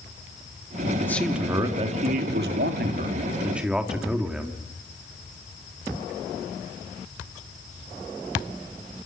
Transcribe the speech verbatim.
It seemed to her that he was wanting her, and she ought to go to him.